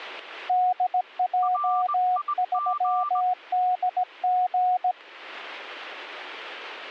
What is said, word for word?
(no speech)